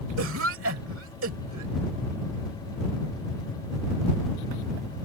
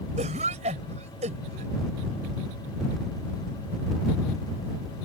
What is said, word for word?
(no speech)